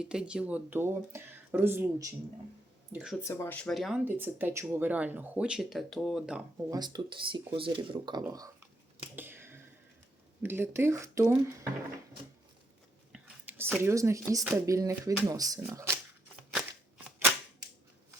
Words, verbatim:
йде діло до розлучення. Якщо це ваш варіант і це те, чого ви реально хочете, то да, у вас тут всі козирі в рукавах. Для тих, хто в серйозних і стабільних відносинах.